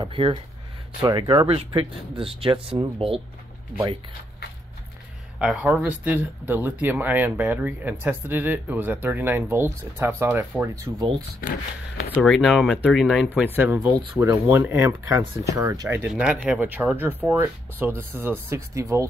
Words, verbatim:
up here. So I garbage picked this Jetson Bolt bike. I harvested the lithium ion battery and tested it. It was at thirty-nine volts. It tops out at forty-two volts. So right now I'm at thirty-nine point seven volts with a one amp constant charge. I did not have a charger for it, so this is a sixty volt